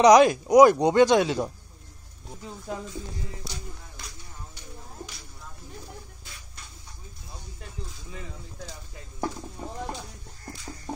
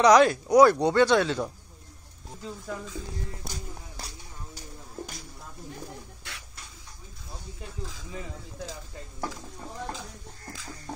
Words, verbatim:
है ओइ घोबे छ अहिले त